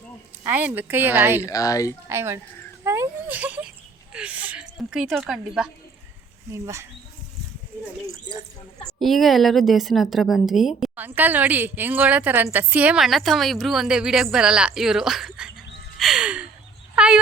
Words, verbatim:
ಆಯ್ ಅನ್ಬೇಕು ಕೈಯಾಗ ಆಯ್ ಆಯ್ ಆಯ್ ಮಾಡು ಆಯ್ ಕೈ ತೊಳ್ಕೊಂಡಿ ಬಾ ನೀನು ಬಾ. ಈಗ ಎಲ್ಲರೂ ದೇವಸ್ಥಾನ ಹತ್ರ ಬಂದ್ವಿ. ಅಂಕಲ್ ನೋಡಿ ಹೆಂಗ್ ಓಡತಾರ ಅಂತ, ಸೇಮ್ ಅಣ್ಣ ತಮ್ಮ ಇಬ್ರು ಒಂದೇ ವಿಡಿಯೋಗೆ ಬರಲ್ಲ ಇವರು.